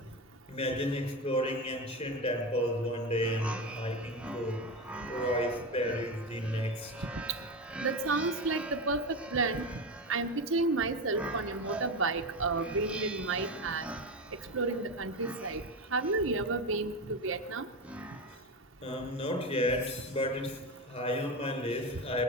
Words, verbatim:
Imagine exploring ancient temples one day and hiking through rice paddies the next. That sounds like the perfect blend. I am picturing myself on a motorbike, uh, wind in my hair, exploring the countryside. Have you ever been to Vietnam? Um, not yet, but it's high on my list. I